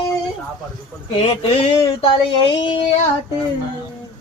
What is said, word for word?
கேட்டு தலையை ஆட்டு